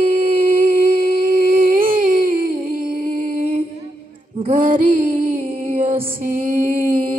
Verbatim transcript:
घरी असी